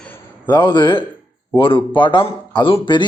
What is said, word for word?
அதாவது ஒரு படம், அதுவும் பெரிய